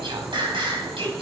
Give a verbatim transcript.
(no speech)